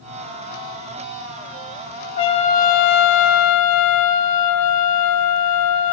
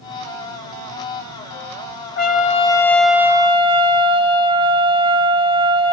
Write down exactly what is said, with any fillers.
(no speech)